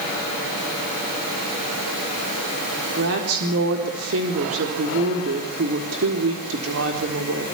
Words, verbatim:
Rats gnawed the fingers of the wounded who were too weak to drive them away.